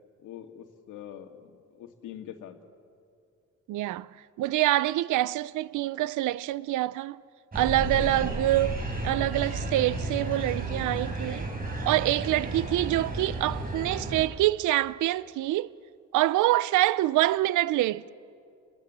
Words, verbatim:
वो उस उस टीम के साथ। या मुझे याद है कि कैसे उसने टीम का सिलेक्शन किया था, अलग अलग अलग अलग स्टेट से वो लड़कियां आई थी और एक लड़की थी जो कि अपने स्टेट की चैंपियन थी और वो शायद वन मिनट लेट